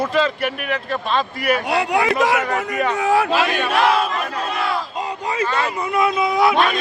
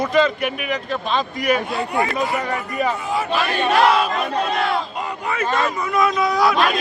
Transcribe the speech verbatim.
voter ক্যান্ডিডেটকে বাদ দিয়ে অন্য জায়গায় দিয়া